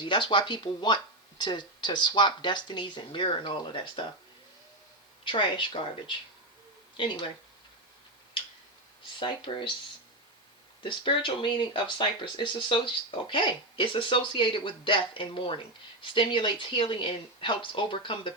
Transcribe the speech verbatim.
That's why people want to, to swap destinies and mirror and all of that stuff. Trash, garbage. Anyway. Cypress. The spiritual meaning of Cypress is associ- okay. It's associated with death and mourning. Stimulates healing and helps overcome the